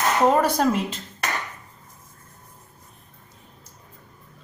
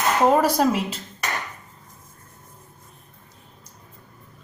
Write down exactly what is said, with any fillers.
थोडंसं मीठ,